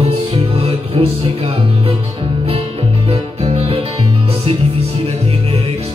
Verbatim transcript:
sur un gros cigare. C'est difficile à dire.